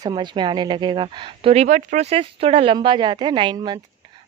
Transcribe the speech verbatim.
समझ में आने लगेगा। तो रिवर्ट प्रोसेस थोड़ा लंबा जाता है, नाइन मंथ